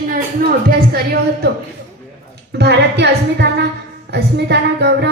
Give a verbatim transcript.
નર્સનો અભ્યાસ કર્યો હતો. ભારતીય અસ્મિતાના અસ્મિતાના ગૌરવ